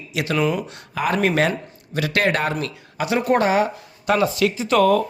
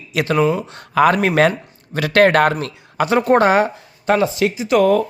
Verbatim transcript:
ఇతను army man, retired army. అతను కూడా తన శక్తితో